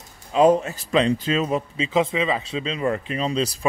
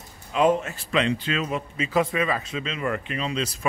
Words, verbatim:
I'll explain to you what, because we have actually been working on this for